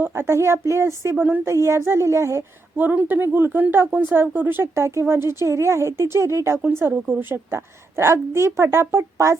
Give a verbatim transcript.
आता ही आपली लस्सी बनवून तयार झालेली आहे। वरून तुम्ही गुलकंद टाकून सर्व करू शकता किंवा जी चेरी आहे ती चेरी टाकून सर्व करू शकता। तर अगदी फटाफट पाच